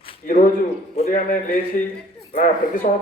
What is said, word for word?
ఈరోజు ఉదయాన్నే లేచి నా ప్రతి సంవత్సరం